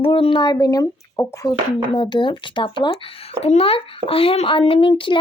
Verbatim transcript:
Bunlar benim okumadığım kitaplar. Bunlar hem anneminkiler